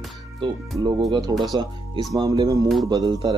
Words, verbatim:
तो लोगों का थोड़ा सा इस मामले में मूड बदलता